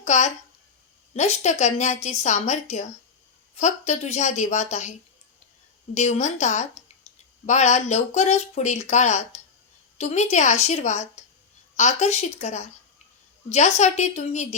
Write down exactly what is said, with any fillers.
Car नष्ट करण्याचे सामर्थ्य फक्त तुझ्या देवात आहे. देव म्हणतात, बाळा, लवकरच पुढील काळात तुम्ही ते आशीर्वाद आकर्षित कराल ज्यासाठी तुम्ही